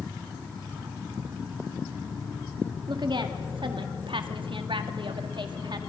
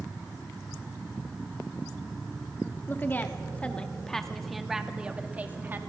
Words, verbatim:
Look again, said Link, passing his hand rapidly over the face and head.